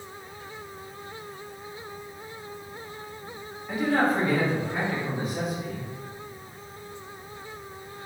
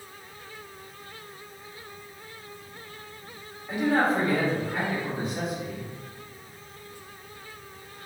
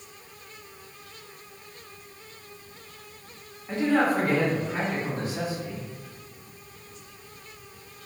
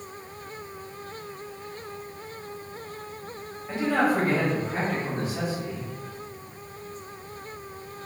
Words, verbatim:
And do not forget the practical necessity